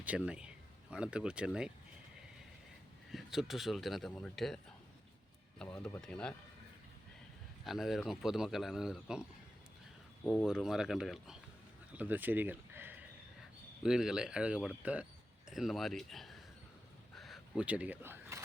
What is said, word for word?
சென்னை வனத்துக்குள் சென்னை சுற்றுச்சூழல் தினத்தை முன்னிட்டு நம்ம வந்து பார்த்திங்கன்னா அனைவருக்கும் பொதுமக்கள் அனைவருக்கும் ஒவ்வொரு மரக்கன்றுகள் அல்லது செடிகள் வீடுகளை அழகுபடுத்த இந்த மாதிரி பூச்செடிகள்